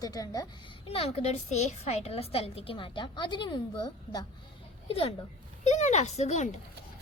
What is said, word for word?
ഇട്ടിട്ടുണ്ട്. ഇനി നമുക്കിതൊരു സേഫ് ആയിട്ടുള്ള സ്ഥലത്തേക്ക് മാറ്റാം. അതിനു മുമ്പ് ഇതാ ഇത് കണ്ടോ, ഇതിനൊരു അസുഖമുണ്ട്.